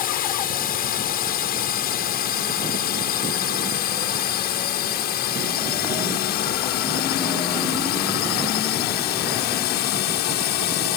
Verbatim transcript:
(no speech)